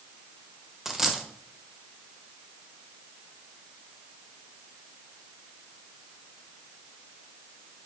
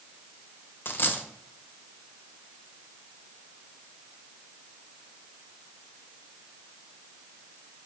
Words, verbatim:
(no speech)